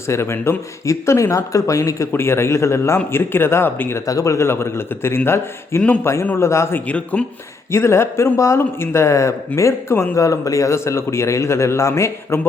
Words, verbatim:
சேர வேண்டும். இத்தனை நாட்கள் பயணிக்கக்கூடிய ரயில்கள் எல்லாம் இருக்கிறதா அப்படிங்கிற தகவல்கள் அவர்களுக்கு தெரிந்தால் இன்னும் பயனுள்ளதாக இருக்கும். இதில் பெரும்பாலும் இந்த மேற்கு வங்காளம் வழியாக செல்லக்கூடிய ரயில்கள் எல்லாமே ரொம்ப